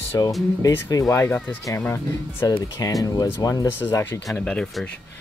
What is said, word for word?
So basically why I got this camera instead of the Canon was, one, this is actually kind of better for